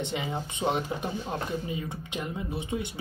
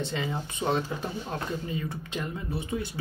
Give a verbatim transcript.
कैसे हैं आप। स्वागत करता हूं आपके अपने यूट्यूब चैनल में। दोस्तों इस